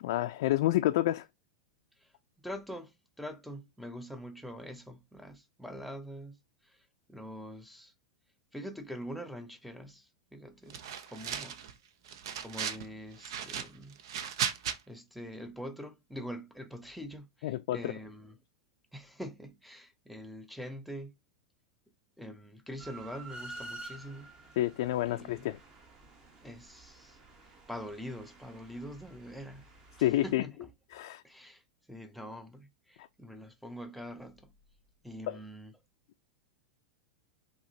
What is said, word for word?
Ah, ¿eres músico, tocas? Trato, trato, me gusta mucho eso, las baladas, los... Fíjate que algunas rancheras, fíjate, como, como de este, este, el potro, digo, el, el potrillo, El potro. em, el chente, em, Cristian Nodal me gusta muchísimo, Sí, tiene buenas, Cristian. es pa' dolidos, pa' dolidos de veras. Sí. Sí, no, hombre, me las pongo a cada rato. Y, mm,